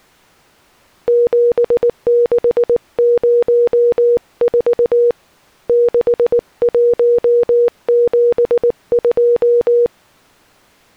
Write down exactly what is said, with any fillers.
(no speech)